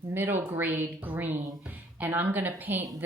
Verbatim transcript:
middle grade green, and I'm going to paint